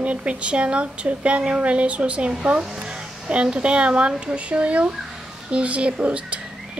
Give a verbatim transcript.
Netflix channel to get new release so simple. And today I want to show you Easy Boost